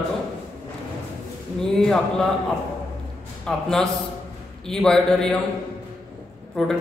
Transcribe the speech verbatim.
मी आपला आप आपणास ई बायोटेरियम प्रोडक्ट